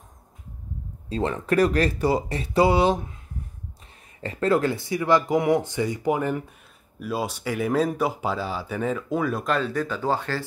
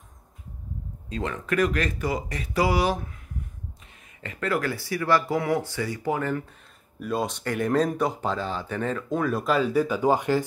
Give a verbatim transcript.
Y bueno, creo que esto es todo. Espero que les sirva cómo se disponen los elementos para tener un local de tatuajes.